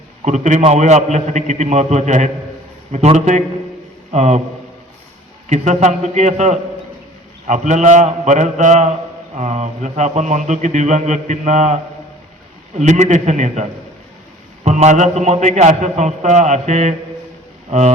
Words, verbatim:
कृत्रिम अवयव आपल्यासाठी किती महत्त्वाचे आहेत. मी थोडंसं एक किस्सा सांगतो की असं आपल्याला बऱ्याचदा जसं आपण म्हणतो की दिव्यांग व्यक्तींना लिमिटेशन येतात, पण माझं असं मत आहे की अशा संस्था असे